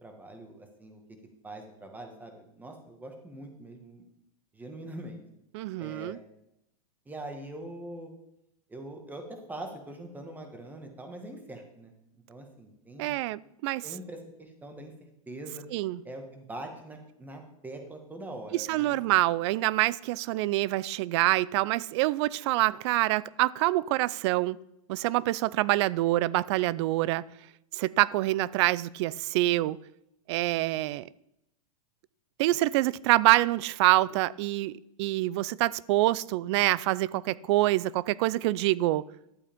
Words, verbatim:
trabalho, assim, o que que faz o trabalho, sabe. Nossa, eu gosto muito mesmo, genuinamente. Uhum. Eh, e aí eu eu eu até faço, eu tô juntando uma grana e tal, mas é incerto, né. Então, assim, tem É, mas sempre essa questão da incerteza, sim. é o que bate na na tecla toda hora, Isso é né. normal, ainda mais que a sua nenê vai chegar e tal, mas eu vou te falar, cara, acalma o coração. Você é uma pessoa trabalhadora, batalhadora, você tá correndo atrás do que é seu, eh, tenho certeza que trabalho não te falta e e você tá disposto, né, a fazer qualquer coisa, qualquer coisa que eu digo